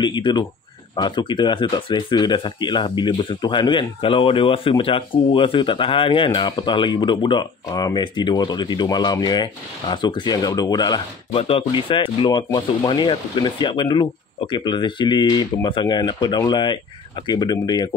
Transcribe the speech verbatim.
kulit kita tu. Uh, so kita rasa tak selesa dan sakit lah bila bersentuhan tu kan. Kalau dia rasa macam aku rasa tak tahan kan, uh, apatah lagi budak-budak, uh, mesti dia tak boleh tidur malam ni eh. uh, So kesian kat budak-budak lah. Sebab tu aku decide sebelum aku masuk rumah ni, aku kena siapkan dulu. Okay, plaster ceiling, pemasangan apa downlight, okay, benda-benda yang